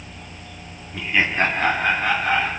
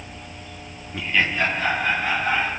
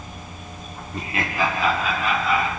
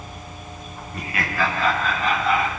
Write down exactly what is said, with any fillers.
(no speech)